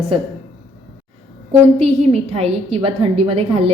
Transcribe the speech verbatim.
असत. कोणतीही मिठाई किंवा थंडीमध्ये खाल्ले